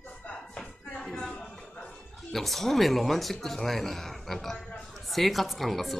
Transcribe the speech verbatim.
でもそうめんロマンチックじゃないな。なんか生活感がすごい。